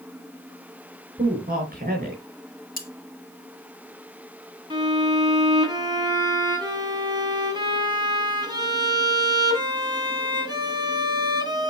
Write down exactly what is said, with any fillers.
Ooh, volcanic.